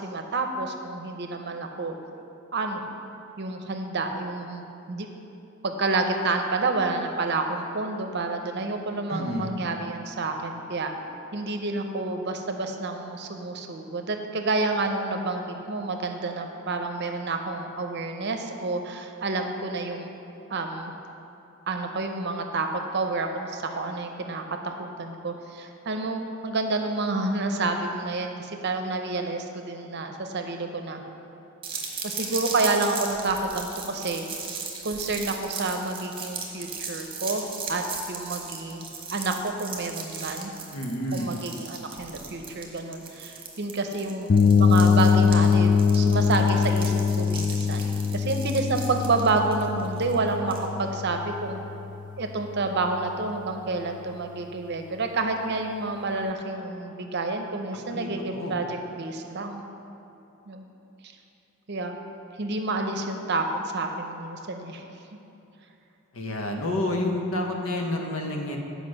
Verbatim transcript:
kasi matapos kung hindi naman ako ano, yung handa, yung hindi pagkalagitnaan pa daw wala na pala akong pondo para dun, ayoko namang Mm. mangyari yun sa'kin kaya hindi din ako basta-bastang sumusugod at kagaya nga nung nabanggit mo maganda na parang meron na akong awareness o alam ko na yung, um, ano ko yung mga takot ko, aware ako sa kung ano yung kinakatakutan ko. Alam mo ang ganda nung mga nasabi mo na yan kasi parang na-realize ko din na sa sarili ko na o siguro kaya lang ako natatakot ako kasi concern ako sa magiging future ko at yung magiging anak ko kung meron man, kung Mm. magiging anak in the future, gano'n. Yun kasi yung mga bagay na ano yung sumasagi sa isip ko minsan. Kasi ang bilis ng pagbabago ng mundo, eh, walang makapagsabi kung itong trabaho na 'to hanggang kailan 'to magiging regular. Kahit nga yung mga malalaking bigayan kung minsan nagiging project based lang. Hmm. Kaya hindi maalis yung takot sa'kin minsan, eh. Ayan, oo yung takot na yan normal lang yan.